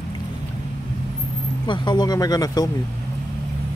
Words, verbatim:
Well, how long am I gonna film you?